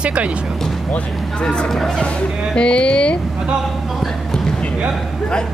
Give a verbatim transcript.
世界でしょ。マジ？全世界。へえ。はい。